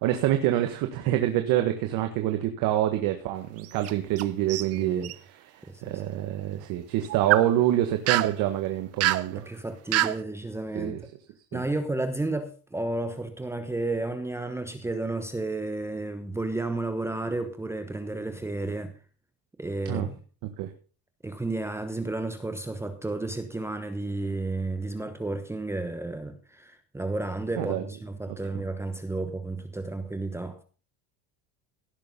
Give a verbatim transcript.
Onestamente io non le sfrutterei per viaggiare perché sono anche quelle più caotiche, fa un caldo incredibile, quindi Sì, sì, sì. eh, sì, ci sta, o luglio, settembre già magari è un po' È meglio. più fattibile, Sì, decisamente. sì, sì, No, sì. io con l'azienda ho la fortuna che ogni anno ci chiedono se vogliamo lavorare oppure prendere le ferie. Ah, E, ok. e quindi, ad esempio, l'anno scorso ho fatto due settimane di, di smart working eh, lavorando e Ah, poi mi dai, sono fatto le mie ottimo. vacanze dopo con tutta tranquillità.